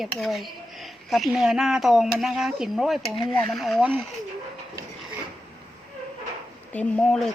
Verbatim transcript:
เรียบร้อยกับเนื้อหน้าทองมันนะคะกินร้อยพอหัวมันอ่อนเต็มหม้อเลย